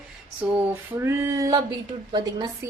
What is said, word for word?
so ஃபுல்லாக beetroot பார்த்தீங்கன்னா